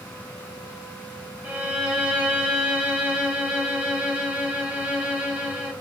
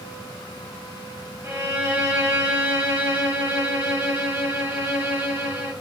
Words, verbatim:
(no speech)